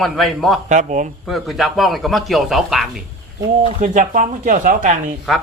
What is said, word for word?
มันไว้บ่ครับผมเพื่อขึ้นจากป้องนี่ก็มาเกี่ยวเสากลางนี่โอ้ขึ้นจากป้องมาเกี่ยวเสากลางนี่ครับ